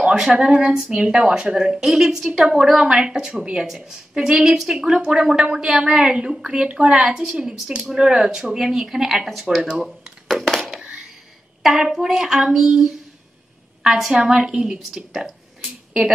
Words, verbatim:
অসাধারণ আর স্মেলটাও অসাধারণ। এই লিপস্টিকটা পরেও আমার একটা ছবি আছে, তো যে লিপস্টিক গুলো পরে মোটামুটি আমার লুক ক্রিয়েট করা আছে সেই লিপস্টিক গুলোর ছবি আমি এখানে অ্যাটাচ করে দেবো। তারপরে আমি আছে আমার এই লিপস্টিকটা,